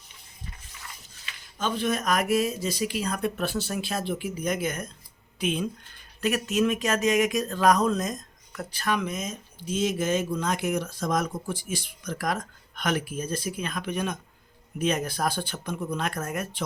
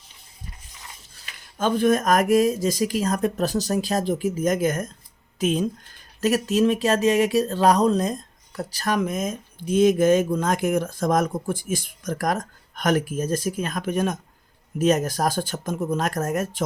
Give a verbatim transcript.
अब जो है आगे जैसे कि यहाँ पे प्रश्न संख्या जो कि दिया गया है तीन, देखिए तीन में क्या दिया गया कि राहुल ने कक्षा में दिए गए गुना के सवाल को कुछ इस प्रकार हल किया। जैसे कि यहाँ पे जो ना दिया गया सात सौ छप्पन को गुना कराया गया